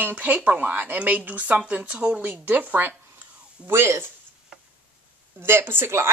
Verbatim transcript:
paper line and may do something totally different with that particular